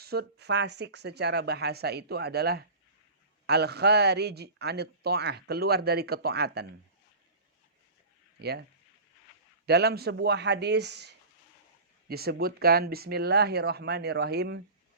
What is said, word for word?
maksud fasik secara bahasa itu adalah al-kharij anit ta'ah, keluar dari ketaatan. Ya. Dalam sebuah hadis disebutkan bismillahirrahmanirrahim,